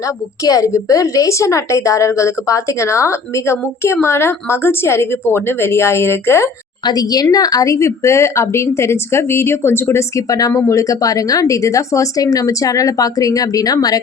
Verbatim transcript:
முக்கிய அறிவிப்பு, ரேஷன் அட்டைதாரர்களுக்கு பார்த்தீங்கன்னா மிக முக்கியமான மகிழ்ச்சி அறிவிப்பு ஒன்று வெளியாகிருக்கு. அது என்ன அறிவிப்பு அப்படின்னு தெரிஞ்சுக்க வீடியோ கொஞ்சம் கூட ஸ்கிப் பண்ணாமல் முழுக்க பாருங்கள். அண்ட் இதுதான் ஃபர்ஸ்ட் டைம் நம்ம சேனலை பார்க்குறீங்க அப்படின்னா மறக்க